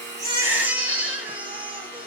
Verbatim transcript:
(no speech)